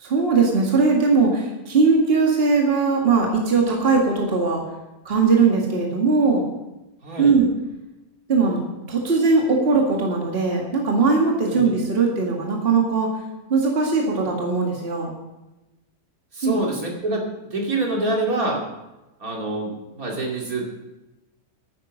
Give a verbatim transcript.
そうですね。それでも緊急性が、まあ、一応高いこととは感じるんですけれども、はい。うん。でもあの、突然起こることなので、なんか前もって準備うん。するっていうのがなかなか難しいことだと思うんですよ。うん。そうですね。それができるのであれば、あの、まあ、前日